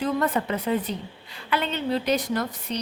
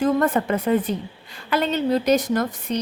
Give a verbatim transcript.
tumour suppressor gene അല്ലെങ്കിൽ mutation of C